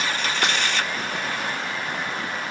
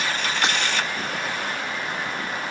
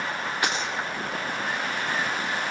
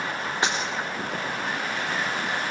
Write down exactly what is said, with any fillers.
(no speech)